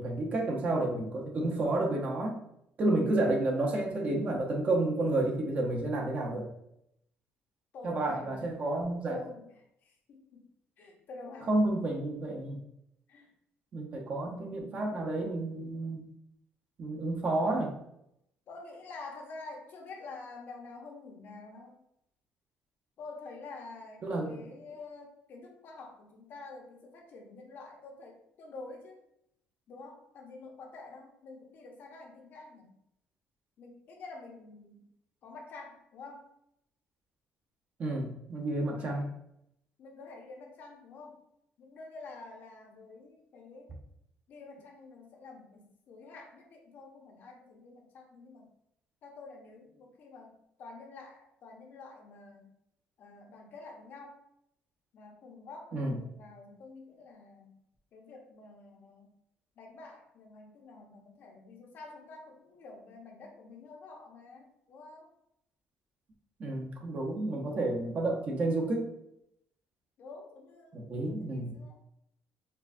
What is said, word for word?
phải nghĩ cách làm sao để mình có thể ứng phó được với nó. Tức là mình cứ giả định là nó sẽ sẽ đến và nó tấn công con người thì bây giờ mình sẽ làm thế nào được? Theo bạn là sẽ có giải không, mình phải mình phải mình phải có cái biện pháp nào đấy mình, mình ứng phó này. Tôi nghĩ là thật ra chưa biết là mèo nào hơn ngủ nào đâu. Tôi thấy là tức là cái kiến thức khoa học của chúng ta rồi cái sự phát triển của nhân loại tôi thấy tương đối đấy chứ, đúng không? Làm gì nó quá tệ đâu, mình cũng đi được sang các hành tinh khác này, mình ít nhất là mình có mặt trăng, đúng không? Ừ, mình đi đến mặt trăng, mình có thể đi đến mặt trăng, đúng không? Nhưng đương nhiên là là với cái đi đến mặt trăng nó sẽ là một cái giới hạn nhất định thôi, không phải ai có thể đi đến mặt trăng. Nhưng mà theo tôi là nếu một khi mà toàn nhân loại toàn nhân loại mà uh, đoàn kết lại với nhau và cùng góp ừ. vào thì tôi nghĩ là cái việc mà đánh bại nhiều hành tinh nào mà có thể, vì dù sao chúng ta cũng hiểu về mảnh đất của mình hơn họ mà, đúng không? Ừ, không đúng, mình có thể phát động chiến tranh du kích. Đúng, đúng như, đúng như ừ.